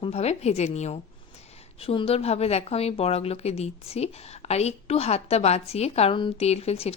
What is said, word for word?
ভাবে ভেজে নিও। সুন্দরভাবে দেখো আমি বড়াগুলোকে দিচ্ছি আর একটু হাতটা বাঁচিয়ে, কারণ তেল ফেল ছেটে